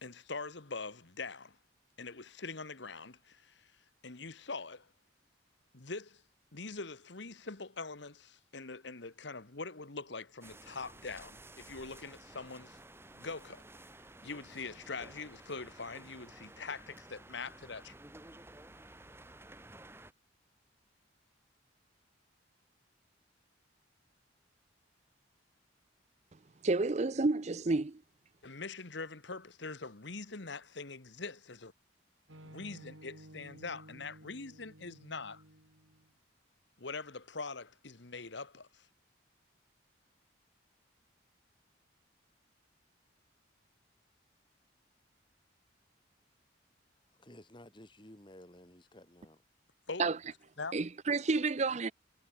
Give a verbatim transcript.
and stars above down, and it was sitting on the ground, and you saw it, this, these are the three simple elements and the, and the kind of what it would look like from the top down. If you were looking at someone's GoCo, you would see a strategy that was clearly defined. You would see tactics that mapped to that. Did we lose them or just me? The mission-driven purpose. There's a reason that thing exists. There's a reason it stands out. And that reason is not whatever the product is made up of. Okay, it's not just you, Marilyn. He's cutting out. Oh, okay. Now? Chris, you've been going in